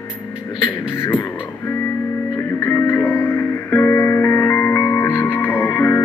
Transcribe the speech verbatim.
This ain't a funeral, so you can applaud. This is Paul.